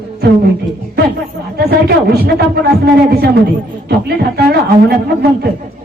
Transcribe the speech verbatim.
चव मिळते. पण भारतासारख्या उष्णतापण असणाऱ्या देशामध्ये चॉकलेट हाताळणं आव्हानात्मक बनतं.